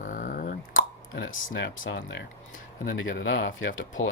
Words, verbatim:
and it snaps on there. And then to get it off, you have to pull it